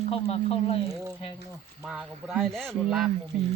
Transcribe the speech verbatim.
เข้ามาเข้าไล่แทงเนาะมาก็บ่ได้แล้วรถลากบ่มี